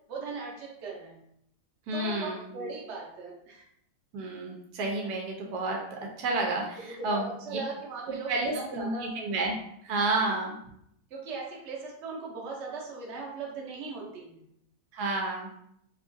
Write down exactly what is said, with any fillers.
वो धन अर्जित कर रहे हैं, तो वो बहुत हुँ। बड़ी बात है। हुँ, सही में ये तो बहुत अच्छा लगा। मुझे तो बहुत अ, अच्छा ये लगा कि वहाँ पे तो लोग पहले इतना ज़्यादा सुनती थी मैं। हाँ। क्योंकि ऐसी प्लेसेस पे उनको बहुत ज़्यादा सुविधाएँ उपलब्ध नहीं होती हैं। हाँ।